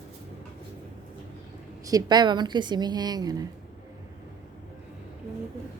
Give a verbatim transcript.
คิดไปว่ามันคือสิมีแห้งอะนะ